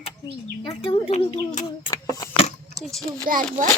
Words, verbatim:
Tung tung tung tung. It's that what?